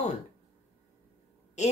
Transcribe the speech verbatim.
in